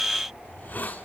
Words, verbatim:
(no speech)